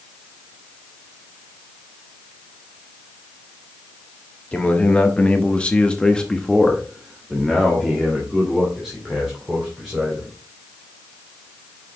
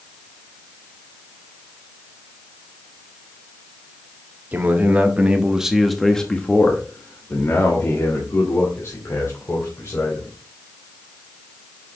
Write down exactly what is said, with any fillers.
Gimlet had not been able to see his face before, but now he had a good look as he passed close beside him.